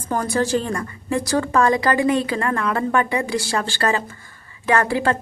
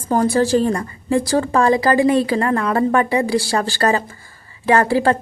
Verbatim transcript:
sponsor ചെയ്യുന്ന mature Palakkad നയിക്കുന്ന നാടൻപാട്ട് ദൃശ്യാവിഷ്കാരം രാത്രി പത്ത്